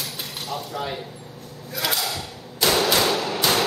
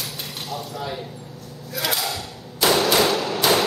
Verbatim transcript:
I'll try it.